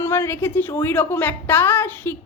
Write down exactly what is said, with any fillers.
সম্মান রেখেছিস ওই রকম একটা